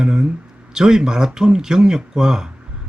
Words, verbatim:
저희 마라톤 경력과